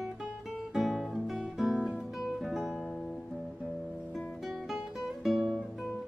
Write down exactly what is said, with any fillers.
(no speech)